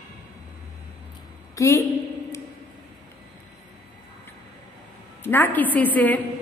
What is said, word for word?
कि ना किसी से